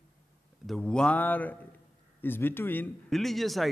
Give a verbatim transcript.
The war is between religious ideas